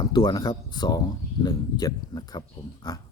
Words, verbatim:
สามตัวนะครับสองหนึ่งเจ็ดนะครับผมอ่ะ